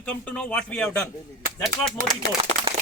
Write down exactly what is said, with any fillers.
come to know what we have done. That's what Modi told.